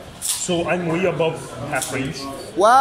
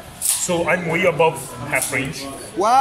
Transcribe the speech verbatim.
So I'm way above half range. Wow.